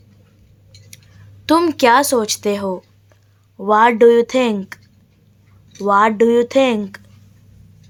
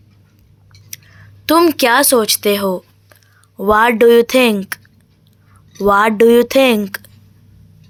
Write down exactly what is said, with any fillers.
तुम क्या सोचते हो? What do you think? What do you think?